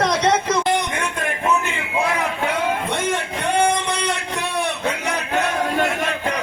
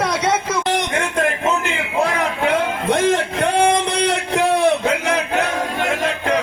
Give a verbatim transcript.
போட்டியில் போராட்டம் வெள்ளட்டம் வெள்ளட்டம் வெள்ளட்டம் வெள்ளட்டம்